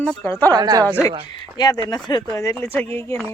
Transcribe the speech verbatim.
નથી કરતો યાદ નથી રહેતો એટલી જગ્યાએ કે નહીં